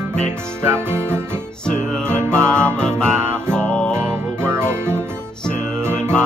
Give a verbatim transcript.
mixed up. Soon, Mama, my whole world